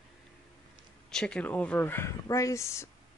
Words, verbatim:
chicken over rice,